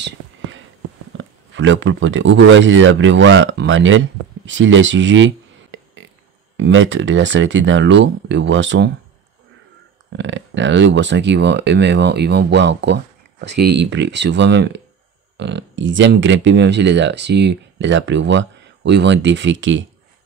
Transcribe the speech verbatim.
pour le, pour le porter. Vous pouvez essayer de prévoir manuel. Ici, les sujets mettre de la saleté dans l'eau de boisson. Ouais, dans l'eau de boisson qu'ils vont, eux-mêmes vont, ils vont boire encore. Parce qu'ils souvent même, euh, ils aiment grimper même sur les, sur les abreuvoirs où ils vont déféquer.